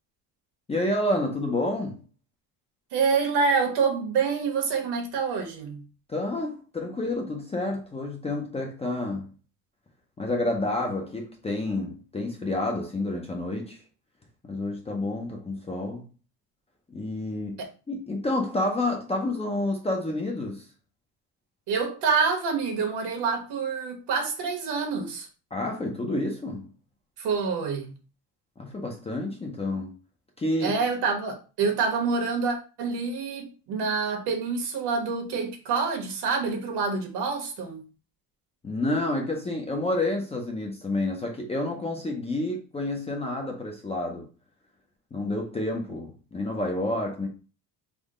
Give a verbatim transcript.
E aí, Alana, tudo bom? Ei, Léo, tô bem, e você, como é que tá hoje? Tá tranquilo, tudo certo. Hoje o tempo até que tá mais agradável aqui, porque tem, tem esfriado assim durante a noite. Mas hoje tá bom, tá com sol. E, e- então, tu tava, tu tava nos, nos Estados Unidos? Eu tava, amiga, eu morei lá por quase três anos. Ah, foi tudo isso? Foi. Ah, foi bastante, então. Que, É, eu tava, eu tava morando ali na península do Cape Cod, sabe? Ali pro lado de Boston. não, é que assim, eu morei nos Estados Unidos também, né? Só que eu não consegui conhecer nada para esse lado. Não deu tempo, nem Nova York,